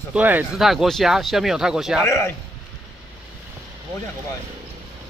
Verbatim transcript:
对，是泰国虾，下面有泰国虾。来来，我讲过吧。